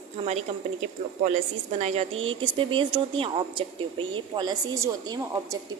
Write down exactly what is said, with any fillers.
हमारी कंपनी के पॉलिसीज़ बनाई जाती है। ये किस पे बेस्ड होती हैं? ऑब्जेक्टिव पे। ये पॉलिसीज़ जो होती हैं वो ऑब्जेक्टिव